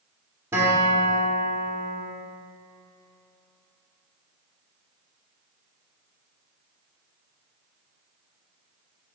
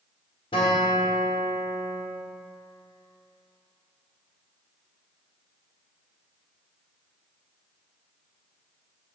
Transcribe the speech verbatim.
(no speech)